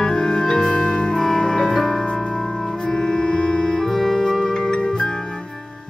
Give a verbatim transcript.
(no speech)